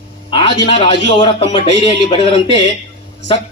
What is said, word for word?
ಆ ದಿನ ರಾಜೀವ್ ಅವರ ತಮ್ಮ ಡೈರಿಯಲ್ಲಿ ಬರೆದರಂತೆ ಸತ್ಯ